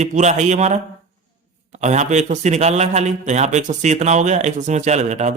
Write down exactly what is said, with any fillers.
ये पूरा है ही हमारा। और यहाँ पे एक सौ अस्सी निकालना है खाली, तो यहाँ पे एक सौ अस्सी इतना हो गया, एक सौ अस्सी में चालीस घटा दो,